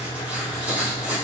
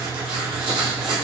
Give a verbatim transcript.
(no speech)